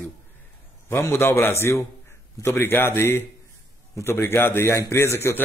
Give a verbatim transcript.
Vamos mudar o Brasil. Muito obrigado aí. Muito obrigado aí. A empresa que eu